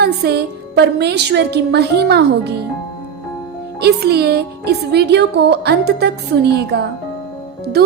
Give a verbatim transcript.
से परमेश्वर की महिमा होगी। इसलिए इस वीडियो को अंत तक सुनिएगा।